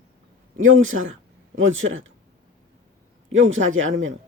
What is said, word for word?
용서하라. 원수라도. 용서하지 않으면